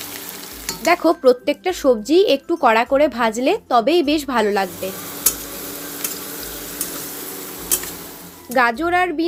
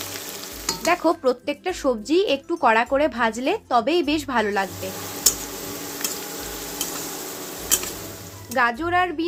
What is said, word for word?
দেখো প্রত্যেকটা সবজি একটু কড়া করে ভাজলে তবেই বেশ ভালো লাগবে। গাজর আর